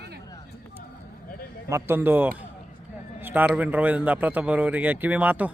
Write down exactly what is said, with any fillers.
ಮತ್ತೊಂದು star win ರವದಿಂದ Pratap ಅವರಿಗೆ ಕಿವಿ ಮಾತು.